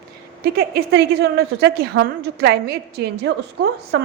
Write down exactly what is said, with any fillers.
ठीक है। इस तरीके से उन्होंने सोचा कि हम जो क्लाइमेट चेंज है उसको सम